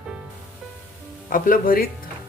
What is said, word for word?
आपलं भरीत